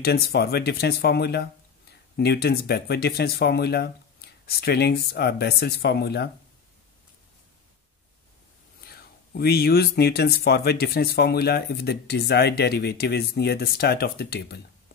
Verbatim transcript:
Newton's forward difference formula, Newton's backward difference formula, Strelling's or Bessel's formula. We use Newton's forward difference formula if the desired derivative is near the start of the table.